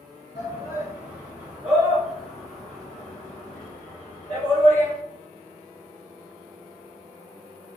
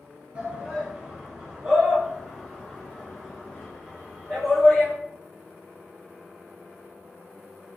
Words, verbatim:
(no speech)